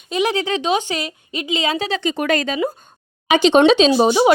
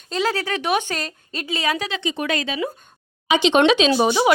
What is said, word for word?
ಇಲ್ಲದಿದ್ದರೆ ದೋಸೆ, ಇಡ್ಲಿ ಅಂಥದಕ್ಕೆ ಕೂಡ ಇದನ್ನು ಹಾಕಿಕೊಂಡು ತಿನ್ಬೋದು.